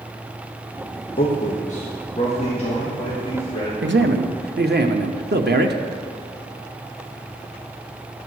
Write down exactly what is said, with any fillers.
Both loops, roughly joined by a few threads. Examine, examine. Little Barrett.